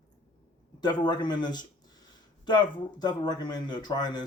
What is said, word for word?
Definitely recommend this. Definitely, definitely recommend uh, trying this.